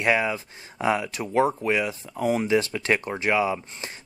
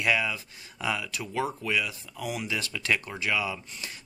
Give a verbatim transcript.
have uh, to work with on this particular job.